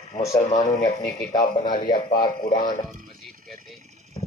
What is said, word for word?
मुसलमानों ने अपनी किताब बना लिया पाक कुरान और मजीद कहते हैं।